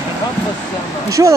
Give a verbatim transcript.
你说的